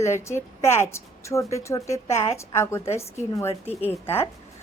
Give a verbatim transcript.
कलरचे पॅच, छोटे छोटे पॅच अगोदर स्किनवरती येतात